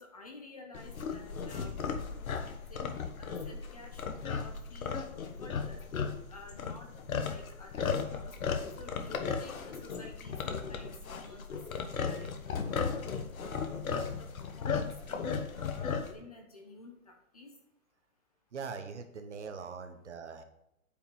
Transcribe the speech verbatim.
So I realized that uh, self-care should uh, be further, uh, not like others. So do you think the society sometimes favors the self-care more than the performance rather than a genuine practice? Yeah, you hit the nail on the